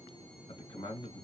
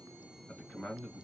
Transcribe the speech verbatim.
At the command of the